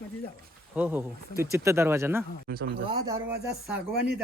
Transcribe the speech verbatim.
मध्ये जावा. हो हो हो, तो चित्त दरवाजा ना समजा. हा दरवाजा सागवानी